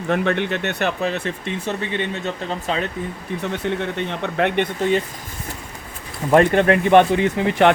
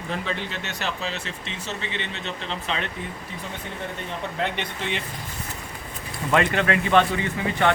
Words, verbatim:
Gun battle कहते हैं, इसे आपको आएगा सिर्फ तीन सौ रुपये की रेंज में, जो अब तक हम साढ़े तीन तीन सौ में सेल कर रहे थे। यहाँ पर बैग देख सकते हो, ये वाइल्ड क्राफ्ट ब्रांड की बात हो रही है, इसमें भी चार